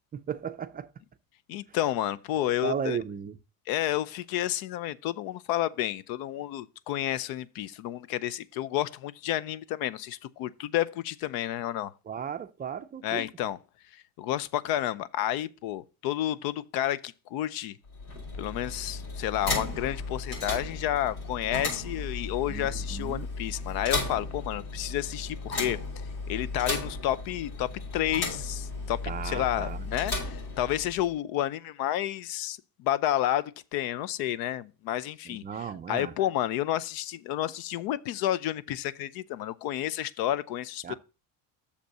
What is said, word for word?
Então, mano, pô, eu, Fala aí, Bruno. é, eu fiquei assim também. Todo mundo fala bem, todo mundo conhece One Piece, todo mundo quer desse. Que eu gosto muito de anime também. Não sei se tu curte. Tu deve curtir também, né? Ou não? Claro, claro que eu É, curto. então. Eu gosto pra caramba. Aí, pô, todo, todo cara que curte, pelo menos, sei lá, uma grande porcentagem já conhece e, ou já assistiu One Uhum. Piece, mano. Aí eu falo, pô, mano, precisa assistir porque ele tá ali nos top, top três top, sei Tá, lá, tá. né? Talvez seja o, o anime mais badalado que tem, eu não sei, né? Mas enfim. Não, Aí, é. pô, mano, eu não assisti, eu não assisti um episódio de One Piece, você acredita, mano? Eu conheço a história, conheço os